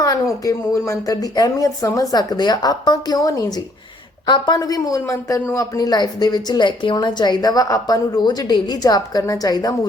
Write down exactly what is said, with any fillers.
ਹੋ ਕੇ ਮੂਲ ਮੰਤਰ ਦੀ ਅਹਿਮੀਅਤ ਸਮਝ ਸਕਦੇ ਆ, ਆਪਾਂ ਕਿਉਂ ਨਹੀਂ ਜੀ। ਆਪਾਂ ਨੂੰ ਵੀ ਮੂਲ ਮੰਤਰ ਨੂੰ ਆਪਣੀ ਲਾਈਫ ਦੇ ਵਿੱਚ ਲੈ ਕੇ ਆਉਣਾ ਚਾਹੀਦਾ ਵਾ। ਆਪਾਂ ਨੂੰ ਰੋਜ਼ ਡੇਲੀ ਜਾਪ ਕਰਨਾ ਚਾਹੀਦਾ।